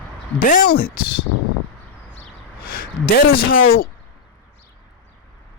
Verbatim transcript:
balance. That is how